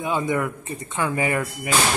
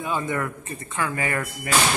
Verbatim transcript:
under the current mayor, Mayor